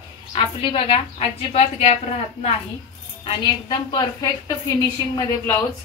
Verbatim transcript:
आपली बघा अजिबात गॅप राहत नाही आणि एकदम परफेक्ट फिनिशिंग मध्ये ब्लाउज